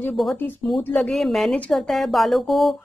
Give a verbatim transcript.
मुझे बहुत ही स्मूथ लगे, मैनेज करता है बालों को।